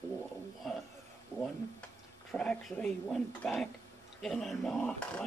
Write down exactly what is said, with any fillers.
one, one track, so he went back in a knock.